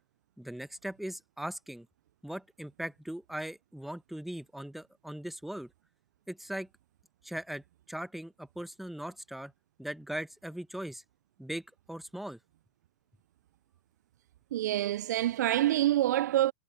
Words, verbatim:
The next step is asking, what impact do I want to leave on the on this world? It's like cha- uh, charting a personal north star that guides every choice, big or small. Yes, and finding what purpose